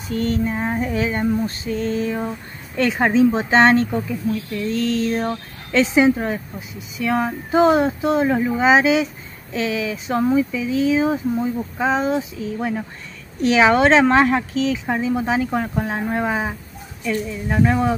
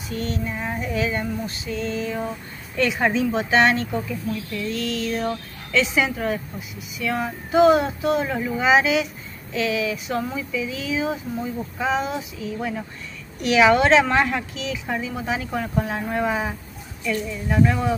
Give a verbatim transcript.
el museo, el jardín botánico, que es muy pedido, el centro de exposición, todos, todos los lugares eh, son muy pedidos, muy buscados, y bueno, y ahora más aquí el jardín botánico con la nueva, el, el, la nueva